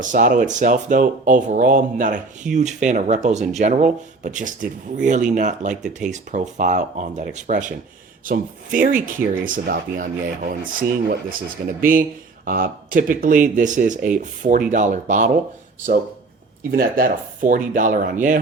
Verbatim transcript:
Sato itself, though, overall, not a huge fan of repos in general, but just did really not like the taste profile on that expression. So I'm very curious about the Añejo and seeing what this is going to be. Uh, typically, this is a forty dollar bottle. So even at that, a forty dollar Añejo.